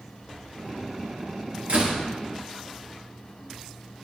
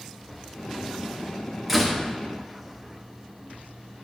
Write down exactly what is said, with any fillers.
(no speech)